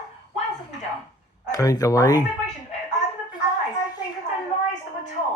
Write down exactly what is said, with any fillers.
Why is it we don't? Paint the lane. I think it's the lies that we're told.